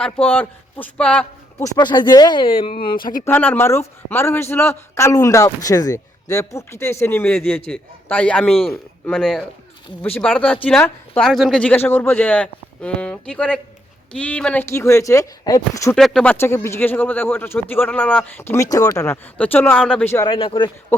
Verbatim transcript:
তারপর পুষ্পা পুষ্পা সাজে শাকিব খান আর মারুফ মারুফ এসেছিল কালুন্ডা সেজে, যে পুটকিতে শ্রেণী মেরে দিয়েছে। তাই আমি মানে বেশি বাড়াতে যাচ্ছি না, তো আরেকজনকে জিজ্ঞাসা করবো যে কি করে কি মানে কি হয়েছে, এই ছোটো একটা বাচ্চাকে জিজ্ঞাসা করবো, দেখো এটা সত্যি ঘটনা না কি মিথ্যা ঘটনা। তো চলো আমরা বেশি আড়াই না করে